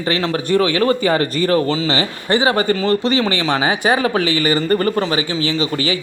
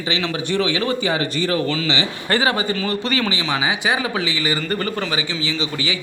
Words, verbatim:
train number zero எழுபத்தி ஆறு zero ஒன்று ஹைதராபாத்தின் புதிய முனையமான சேர்லப்பள்ளியிலிருந்து விழுப்புரம் வரைக்கும் இயங்கக்கூடிய